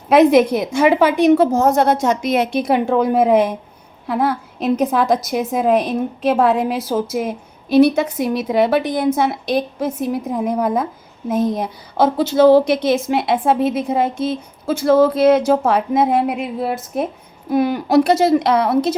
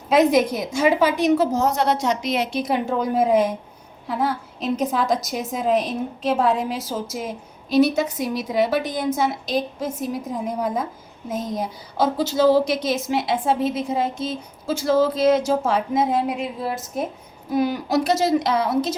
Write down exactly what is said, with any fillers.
Guys देखिए, third party इनको बहुत ज़्यादा चाहती है कि कंट्रोल में रहे, है ना, इनके साथ अच्छे से रहे, इनके बारे में सोचे, इन्हीं तक सीमित रहे। बट ये इंसान एक पे सीमित रहने वाला नहीं है। और कुछ लोगों के केस में ऐसा भी दिख रहा है कि कुछ लोगों के जो पार्टनर हैं मेरे व्यूअर्स के, उनका जो उनकी जो